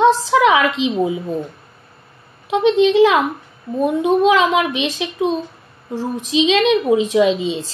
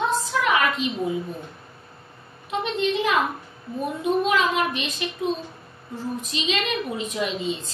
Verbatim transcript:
ইতিহাস ছাড়া আর কি বলবো। তবে দেখলাম বন্ধুবর আমার বেশ একটু রুচিজ্ঞানের পরিচয় দিয়েছে।